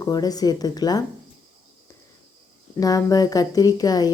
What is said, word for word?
கூட சேர்த்துக்கலாம். நாம் கத்திரிக்காயை